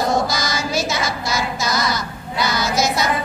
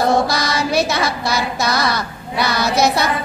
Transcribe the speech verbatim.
सोपान्वितः कर्ता राजसः